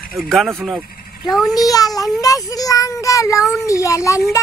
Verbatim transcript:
गाना सुनाओ। लौंडिया लंडा श्रीलंका, लौंडिया लंडा।